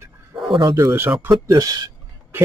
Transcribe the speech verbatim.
what I'll do is I'll put this